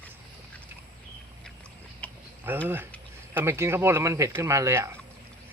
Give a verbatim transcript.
เออทำไมกินข้าวโพดแล้วมันเผ็ดขึ้นมาเลยอ่ะ